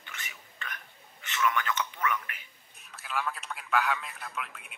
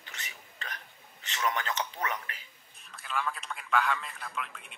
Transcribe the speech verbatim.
Terus ya udah, disuruh sama nyokap pulang deh. Makin lama kita makin paham ya kenapa lu begini